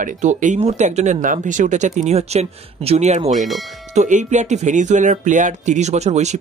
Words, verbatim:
পারে। তো এই মুহূর্তে একজনের নাম ভেসে উঠেছে, তিনি হচ্ছেন জুনিয়র মোরেনো। তো এই প্লেয়ারটি ভেনিজুয়েলার প্লেয়ার, তিরিশ বছর বয়সী